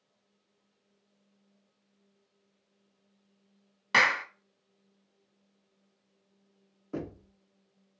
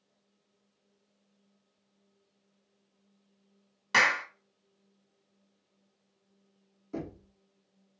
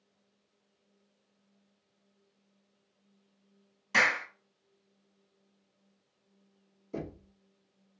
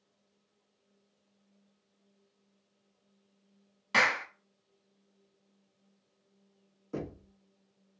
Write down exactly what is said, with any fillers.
(no speech)